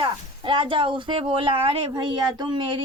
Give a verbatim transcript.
राजा उसे बोला, अरे भैया तुम मेरी